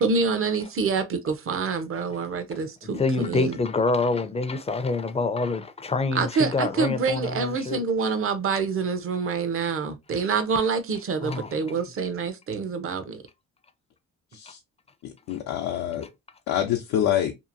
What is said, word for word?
Put me on any T app you could find, bro. My record is too Until you clean. Date the girl, and then you start hearing about all the trains I could, she got I could bring every single one of my bodies in this room right now. They not gonna like each other, oh. but they will say nice things about me. Uh, I just feel like